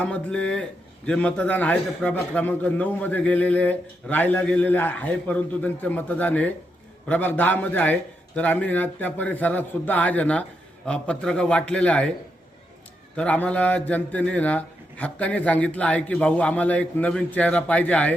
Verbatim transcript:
त्यामधले जे मतदान आहे ते प्रभाग क्रमांक नऊ मध्ये गेलेले राहायला गेलेले आहे, परंतु त्यांचे मतदान हे प्रभाग दहा मध्ये आहे. तर आम्ही ना त्या परिसरात सुद्धा आज ना पत्रकं वाटलेले आहे. तर आम्हाला जनतेने ना हक्काने सांगितलं आहे की भाऊ आम्हाला एक नवीन चेहरा पाहिजे आहे.